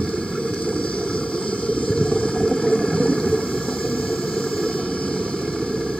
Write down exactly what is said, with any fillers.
(no speech)